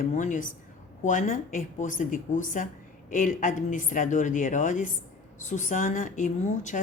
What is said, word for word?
demonios, Juana, esposa de Cusa, el administrador de Herodes, Susana y muchas